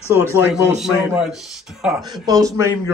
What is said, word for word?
So it's like most so main, much stuff. Most main girls.